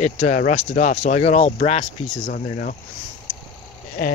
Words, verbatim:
it uh, rusted off, so I got all brass pieces on there now.